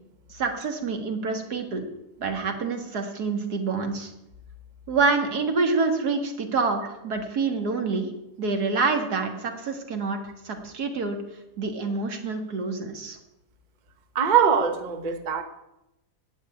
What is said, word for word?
Success may impress people, but happiness sustains the bonds. When individuals reach the top but feel lonely, they realize that success cannot substitute the emotional closeness. I have also noticed that